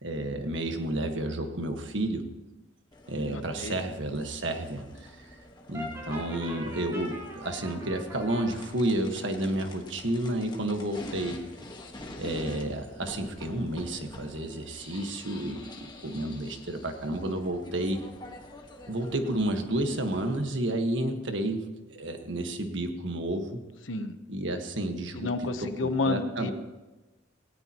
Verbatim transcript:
Eh, minha ex-mulher viajou com meu filho é, para a Sérvia, ela é sérvia. Então eu assim não queria ficar longe, fui, eu saí da minha rotina e quando eu voltei, é, assim fiquei um mês sem fazer exercício, comendo besteira pra caramba. Quando eu voltei, voltei por umas duas semanas e aí entrei é, nesse bico novo. Sim. E assim, desculpa. Não conseguiu manter.